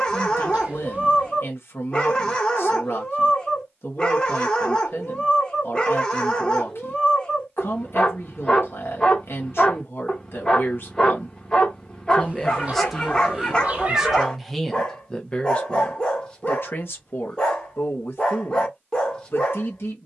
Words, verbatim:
Pinky Twin, and from Mountain Siraki. The Waterpipe and Pendant are up in Milwaukee. Come every hill-clad and true heart that wears one. Come every steel blade and strong hand that bears one. The transport, though with whom, but thee deep